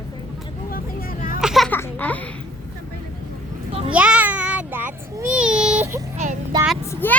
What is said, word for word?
Yeah, that's me. And that's yeah.